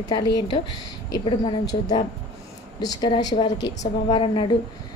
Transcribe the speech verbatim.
ఫలితాలు ఏంటో ఇప్పుడు మనం చూద్దాం. వృశ్చిక రాశి వారికి సోమవారం నాడు